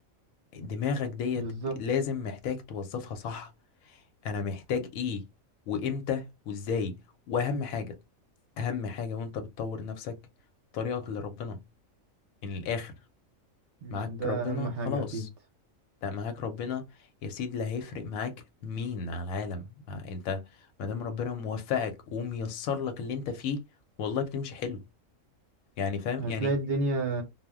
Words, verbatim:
دماغك ديت بالظبط. لازم محتاج توظفها صح. انا محتاج ايه وامتى وازاي. واهم حاجة، اهم حاجة وانت بتطور نفسك، طريقك لربنا. من الاخر، معاك ده اهم ربنا حاجة خلاص. اكيد. ده معاك ربنا يا سيدي، لا هيفرق معاك مين على العالم. مع انت ما دام ربنا موفقك وميسر لك اللي انت فيه، والله بتمشي حلو. يعني فاهم هتلاقي يعني. الدنيا